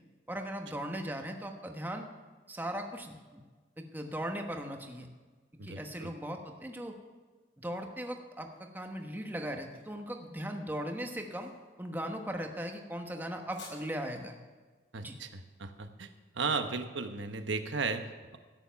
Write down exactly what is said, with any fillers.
और अगर आप दौड़ने जा रहे हैं तो आपका ध्यान सारा कुछ एक दौड़ने पर होना चाहिए। क्योंकि ऐसे बिल्कुल। लोग बहुत होते हैं जो दौड़ते वक़्त आपका कान में लीड लगाए रहते हैं, तो उनका ध्यान दौड़ने से कम उन गानों पर रहता है कि कौन-सा गाना अब अगले आएगा। जी। अच्छा। हाँ, हाँ, बिल्कुल मैंने देखा है